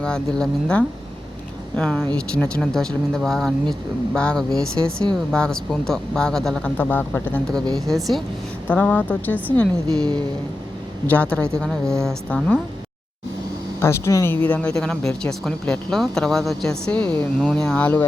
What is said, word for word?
దీళ్ళ మీద ఈ చిన్న చిన్న దోశల మీద బాగా అన్ని బాగా వేసేసి బాగా స్పూన్తో బాగా దళ్ళకంతా బాగా పట్టేదంతగా వేసేసి తర్వాత వచ్చేసి నేను ఇది జాతర అయితే కన్నా వేస్తాను. ఫస్ట్ నేను ఈ విధంగా అయితే కన్నా బేర్ చేసుకొని ప్లేట్లో తర్వాత వచ్చేసి నూనె ఆలు